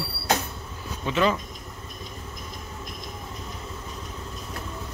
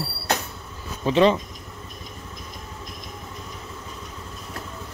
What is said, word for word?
Otro.